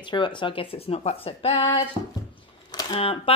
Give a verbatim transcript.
through it, so I guess it's not quite so bad. Uh, but